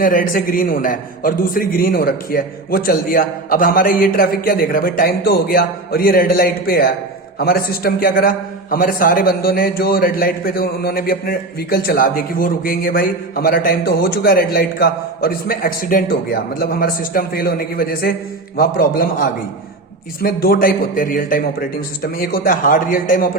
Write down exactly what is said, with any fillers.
Red से green होना है और दूसरी ग्रीन हो रखी है, वो चल दिया। अब हमारा ये ट्रैफिक क्या देख रहा है भाई, टाइम तो हो गया और ये रेड लाइट पे है। हमारा सिस्टम क्या करा, हमारे सारे बंदों ने जो रेड लाइट पे थे उन्होंने भी अपने व्हीकल चला दिए कि वो रुकेंगे भाई, हमारा टाइम तो हो चुका है रेड लाइट का, और इसमें एक्सीडेंट हो गया। मतलब हमारा सिस्टम फेल होने की वजह से वहां प्रॉब्लम आ गई। इसमें दो टाइप होते हैं रियल टाइम ऑपरेटिंग सिस्टम में, एक होता है हार्ड रियल टाइम